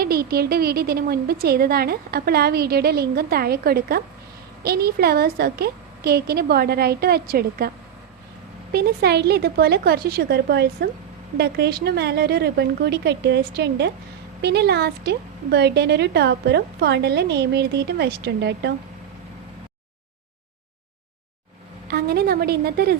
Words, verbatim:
Detailed video ഇതിന് മുൻപ് ചെയ്തതാണ്. അപ്പോൾ ആ വീഡിയോയുടെ ലിങ്കും താഴെ കൊടുക്കാം. ഇനി ഈ ഫ്ലവേഴ്സൊക്കെ കേക്കിന് ബോർഡറായിട്ട് വെച്ചെടുക്കാം. പിന്നെ സൈഡിൽ ഇതുപോലെ കുറച്ച് ഷുഗർ ബോൾസും ഡെക്കറേഷന് മേലെ ഒരു റിബൺ കൂടി കെട്ടി വെച്ചിട്ടുണ്ട്. പിന്നെ ലാസ്റ്റ് ബർത്ത്ഡേൻ്റെ ഒരു ടോപ്പറും ഫോണ്ടലിൽ നെയിം എഴുതിയിട്ടും വെച്ചിട്ടുണ്ട് കേട്ടോ. അങ്ങനെ നമ്മുടെ ഇന്നത്തെ